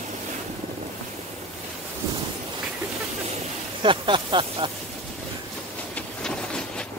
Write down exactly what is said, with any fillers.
Ha ha ha ha.